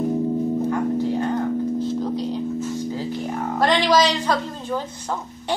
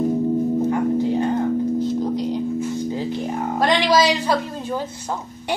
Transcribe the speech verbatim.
What happened to you? Spooky. Spooky. But anyways, hope you enjoyed the song.